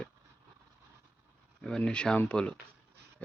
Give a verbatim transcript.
ఇవన్నీ షాంపూలు.